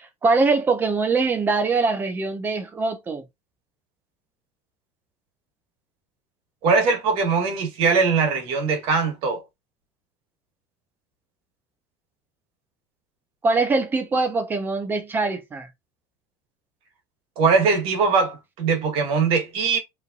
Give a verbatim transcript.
¿Cuál es el Pokémon legendario de la región de Johto? ¿Cuál es el Pokémon inicial en la región de Kanto? ¿Cuál es el tipo de Pokémon de Charizard? ¿Cuál es el tipo de Pokémon de